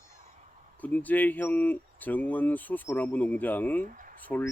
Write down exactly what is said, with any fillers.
분재형 정원수 소나무 농장 솔